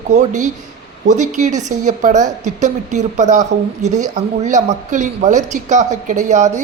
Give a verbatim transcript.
கோடி ஒதுக்கீடு செய்யப்பட திட்டமிட்டிருப்பதாகவும் இது அங்குள்ள மக்களின் வளர்ச்சிக்காக கிடையாது,